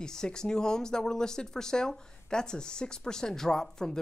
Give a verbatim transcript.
fifty-six new homes that were listed for sale. That's a six percent drop from the